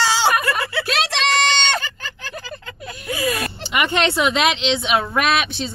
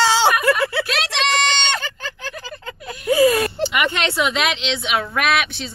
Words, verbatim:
Okay, so that is a wrap. She's